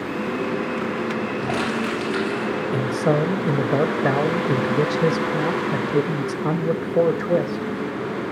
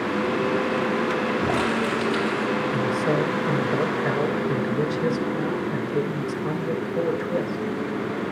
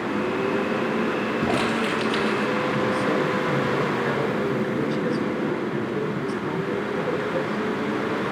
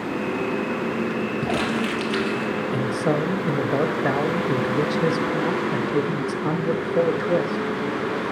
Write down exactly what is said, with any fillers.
And so, in the dark valley into which his craft had taken its unlooked-for twist,